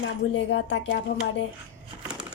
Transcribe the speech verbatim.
ना भूलेगा ताकि आप हमारे